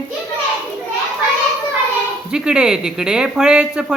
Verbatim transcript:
जिकडे तिकडे फळेच फळे.